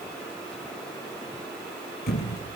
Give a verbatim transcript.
(no speech)